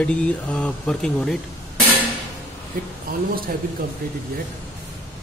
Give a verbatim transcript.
already uh, working on it. It almost have been completed yet.